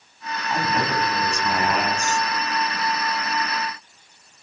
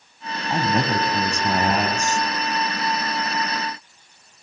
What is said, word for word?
I never close my eyes.